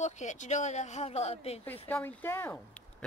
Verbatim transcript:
Look at it, do you know they have like a big... It's going down.